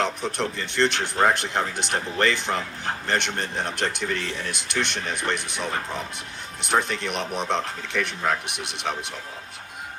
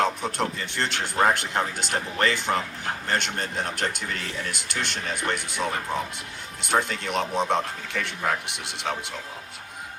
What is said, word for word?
Protopian futures, we're actually having to step away from measurement and objectivity and institution as ways of solving problems and start thinking a lot more about communication practices as how we solve problems.